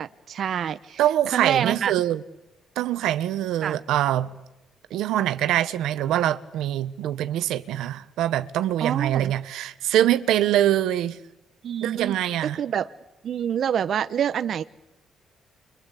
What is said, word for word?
ค่ะใช่เต้าหู้ครั้งไข่แรกนะคะนี่คือเต้าหู้ไข่นี่คือเอ่อค่ะยี่ห้อไหนก็ได้ใช่ไหมหรือว่าเรามีดูเป็นพิเศษไหมคะว่าแบบต้องดูอ๋อ ยังไงอะไรเงี้ยซื้อไม่เป็นเลยอืมเลือกยังไงอ่ะก็คือแบบอืมเลือกแบบว่าเลือกอันไหน